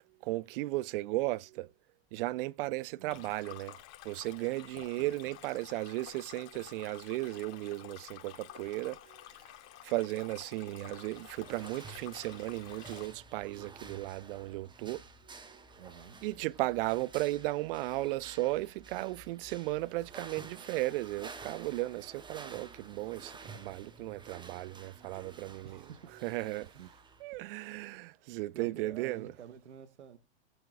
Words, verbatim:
com o que você gosta, já nem parece trabalho, né? Você ganha dinheiro e nem parece. Às vezes você sente assim, às vezes eu mesmo assim com a capoeira, fazendo assim, às vezes fui para muito fim de semana em muitos outros países aqui do lado da onde eu tô. E te pagavam para ir dar uma aula só e ficar o fim de semana praticamente de férias. Eu ficava olhando assim, eu falava, oh, que bom esse trabalho, que não é trabalho, né? Falava para mim mesmo. Você tá entendendo?